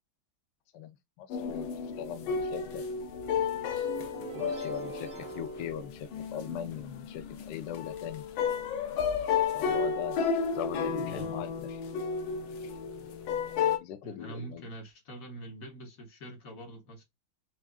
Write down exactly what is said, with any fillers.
مثلا مصر بتشتغل مع شركة روسيا ولا شركة يو كي ولا شركة ألمانيا ولا شركة أي دولة تانية، هو ده زود المعدل. بالذات أنا ممكن أشتغل من البيت بس في شركة برضه مثلا.